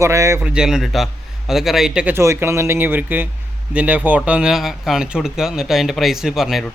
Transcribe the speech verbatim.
കുറേ ഫ്രിഡ്ജുകളുണ്ട് കേട്ടോ. അതൊക്കെ റേറ്റൊക്കെ ചോദിക്കണം എന്നുണ്ടെങ്കിൽ ഇവർക്ക് ഇതിൻ്റെ ഫോട്ടോ ഒന്ന് കാണിച്ചു കൊടുക്കുക, എന്നിട്ട് അതിൻ്റെ പ്രൈസ് പറഞ്ഞു തരും.